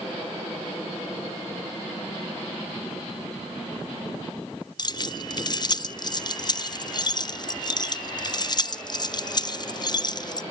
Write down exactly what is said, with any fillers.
(no speech)